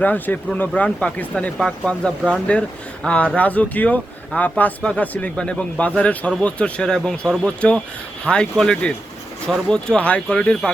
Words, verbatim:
brand, সেই পুরনো brand Pakistani পাক পাঞ্জাব ব্র্যান্ডের রাজকীয় পাঁচ পাকা সিলিং ফ্যান এবং বাজারের সর্বোচ্চ সেরা এবং সর্বোচ্চ হাই কোয়ালিটির সর্বোচ্চ হাই কোয়ালিটির